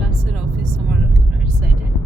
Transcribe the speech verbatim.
ক্লাসের অফিস আমার রাইট সাইডে।